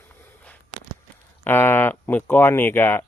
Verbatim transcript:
อ่ามือก้อนนี่ก็